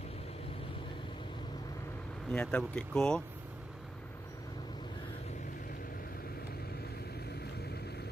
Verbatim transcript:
Ni atas Bukit Kor.